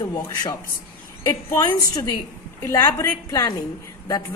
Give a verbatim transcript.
the workshops. It points to the elaborate planning that